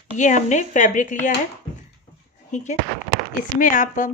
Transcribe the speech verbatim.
ये हमने फैब्रिक लिया है, ठीक है। इसमें आप